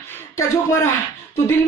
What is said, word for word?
क्या जोक मारा तू दिल